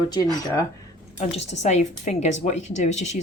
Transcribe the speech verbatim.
ginger. And just to save fingers, what you can do is just use